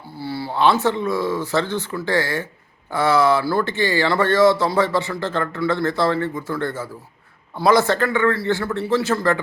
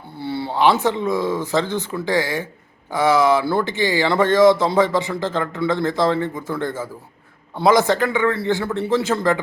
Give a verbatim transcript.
ఆన్సర్లు సరిచూసుకుంటే నూటికి ఎనభైయో తొంభై పర్సెంటో కరెక్ట్ ఉండేది, మిగతావన్నీ గుర్తుండేవి కాదు. మళ్ళీ సెకండ్ రివిజన్ చేసినప్పుడు ఇంకొంచెం బెటర్